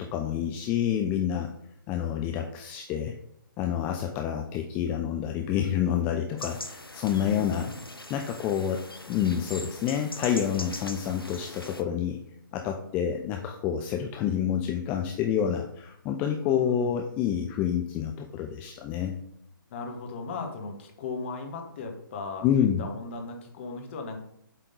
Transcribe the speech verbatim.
とかもいいし、みんなあのリラックスしてあの朝からテキーラ飲んだりビール飲んだりとか、そんなようななんかこう、うん、そうですね、太陽のさんさんとしたところに当たってなんかこうセロトニンも循環してるような、本当にこういい雰囲気のところでしたね。なるほど。まあ、その気候も相まって、やっぱそういったうん、温暖な気候の人はね、